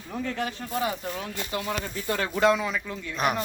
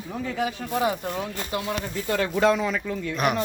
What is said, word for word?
লুঙ্গি collection করা আছে, লুঙ্গি তো আমার ভিতরে গুডাউনে অনেক লুঙ্গি।